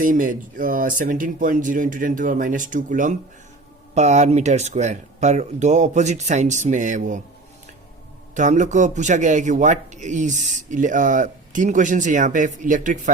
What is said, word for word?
image uh, seventeen point zero into ten to the power minus two coulomb per metre square पर दो opposite science में है वो। तो हम लोग को पूछा गया है कि व्हाट इज uh, तीन क्वेश्चन है यहाँ पे इलेक्ट्रिक